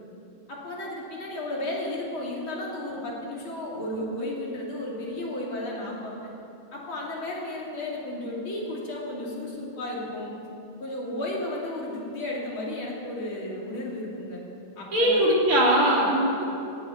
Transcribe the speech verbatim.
அப்போ வந்து அதுக்கு பின்னாடி எவ்வளோ வேலை இருக்கும். இருந்தாலும் அந்த ஒரு பத்து நிமிஷம் ஒரு ஓய்வுன்றது ஒரு பெரிய ஓய்வா தான் நான் பார்ப்பேன். அப்போ அந்த மாரி நேரத்தில எனக்கு கொஞ்சம் டீ குடிச்சா கொஞ்சம் சுறுசுறுப்பா இருக்கும். கொஞ்சம் ஓய்வ வந்து ஒரு திருப்தியா எடுத்த மாரி எனக்கு ஒரு உணர்வு இருக்குங்க. டீ அப்ப குடிச்சா